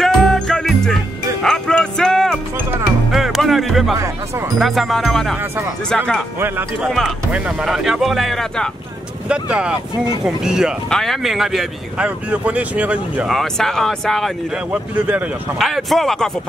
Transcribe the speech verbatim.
Qualité. Applaudissez. Eh, bonne arrivée, patron. Rasa Marawana. Sisaka. Touma. D'abord la Irata. Data fou combia. Aya menga biabi. Ayo biyo kone shmira nimia. Ah ça ah ça ranida. Wa pile verre ya. Ayo fo wa ko fo.